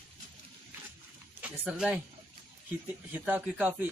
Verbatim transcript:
Yesterday, he, he took a coffee.